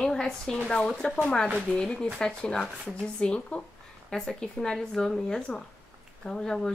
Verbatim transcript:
Tem o restinho da outra pomada dele, Nissatin Oxide Zinco. Essa aqui finalizou mesmo, ó. Então já vou